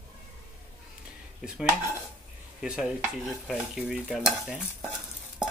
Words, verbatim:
इसमें ये सारी चीज़ें फ्राई की हुई डाल देते हैं।